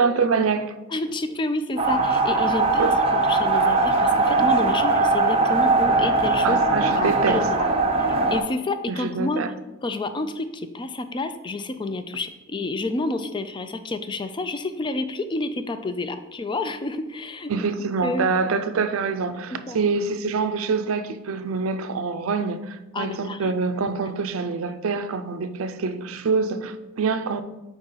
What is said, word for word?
Un peu maniaque. Un petit peu, oui, c'est ça. Et, et j'aime pas trop toucher à mes affaires parce qu'en fait, moi, dans ma chambre, je sais exactement où est telle Ah, chose ça, et je je veux pas le déteste. voir. Et c'est ça. Et Je quand moi, déteste. quand je vois un truc qui est pas à sa place, je sais qu'on y a touché. Et je demande ensuite à mes frères et sœurs qui a touché à ça. Je sais que vous l'avez pris, il n'était pas posé là, tu vois. Effectivement, tu Euh, as tout à fait raison. c'est ça. C'est c'est ce genre de choses-là qui peuvent me mettre en rogne. Par Ah, mais exemple, carrément. euh, quand on touche à mes affaires, quand on déplace quelque chose, bien quand